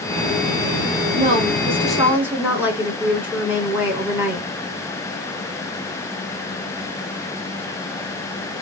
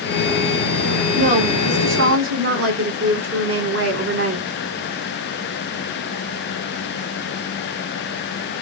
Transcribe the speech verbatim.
No, Mister Stallings would not like it if we were to remain away overnight.